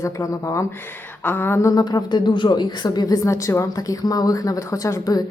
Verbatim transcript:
zaplanowałam, a no naprawdę dużo ich sobie wyznaczyłam, takich małych, nawet chociażby